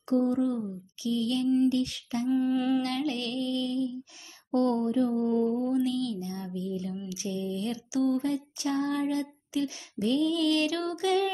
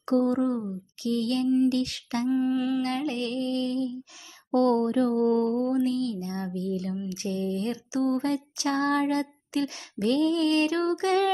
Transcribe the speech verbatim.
കുറുക്കിയെൻ്റിഷ്ടങ്ങളെ ഓരോ നിലവിലും ചേർത്തു വച്ചാഴത്തിൽ വേരുകൾ